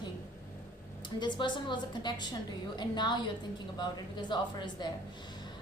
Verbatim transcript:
thing. And this person was a connection to you, and now you're thinking about it because the offer is there.